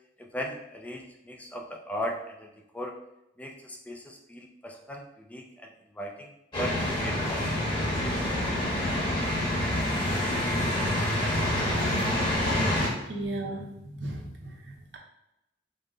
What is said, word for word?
A well-arranged mix of the art and the decor makes the spaces feel personal, unique, and inviting. Yeah.